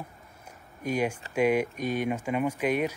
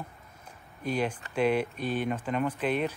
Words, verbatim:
y este y nos tenemos que ir